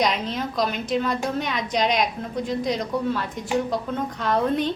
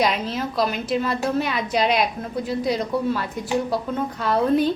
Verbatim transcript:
জানিও কমেন্টের মাধ্যমে। আর যারা এখনো পর্যন্ত এরকম মাছের ঝোল কখনো খাওনি